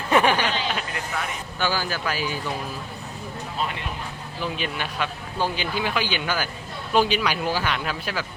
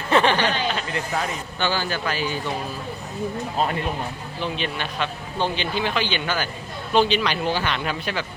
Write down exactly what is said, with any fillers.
มีแต่สตาร์ทเรากำลังจะไปลงอ๋ออันนี้ลงนะลงเย็นนะครับลงเย็นที่ไม่ค่อยเย็นเท่าไหร่ลงเย็นหมายถึงโรงอาหารครับไม่ใช่แบบ